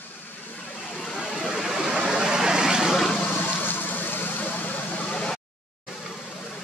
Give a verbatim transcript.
(no speech)